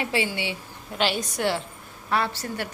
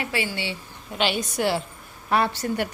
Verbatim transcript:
అయిపోయింది రైస్ ఆప్సిన తర్వాత